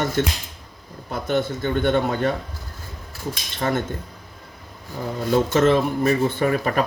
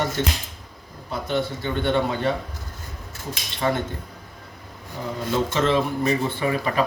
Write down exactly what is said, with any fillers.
घालतील. पातळ असेल तेवढी जरा मजा खूप छान येते. लवकर मीठ घुसतं आणि पटापट